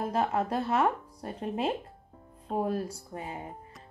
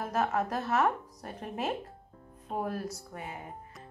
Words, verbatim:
the other half, so it will make full square.